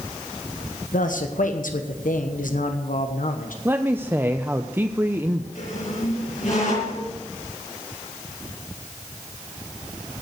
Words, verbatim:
Thus, acquaintance with the thing does not involve knowledge. Let me say how deeply in...